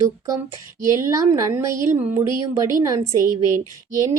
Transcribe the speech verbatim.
துக்கம் எல்லாம் நன்மையில் முடியும்படி நான் செய்வேன். என்னை